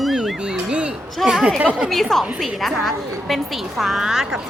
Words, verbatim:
มีดีนี่ใช่ก็คือมีสองสีนะคะเป็นสีฟ้ากับ